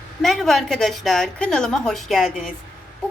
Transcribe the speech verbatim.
Merhaba arkadaşlar, kanalıma hoş geldiniz.